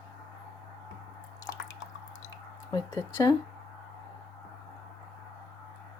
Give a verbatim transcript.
হইতেছে।